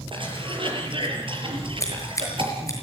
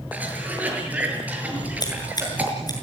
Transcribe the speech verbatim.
(no speech)